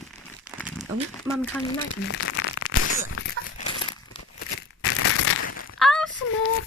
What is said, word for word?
Oh, man kan ju like me.